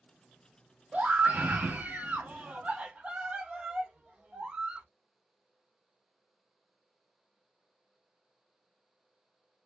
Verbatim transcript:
(no speech)